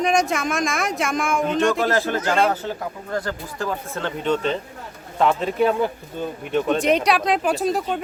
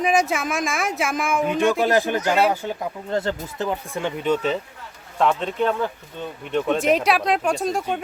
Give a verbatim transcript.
আপনারা জামা না জামা ভিডিও কলে আসলে যারা আসলে কাপড়গুলো বুঝতে পারতেছে না ভিডিওতে, তাদেরকে আমরা ভিডিও কলে যেটা আপনারা পছন্দ করবেন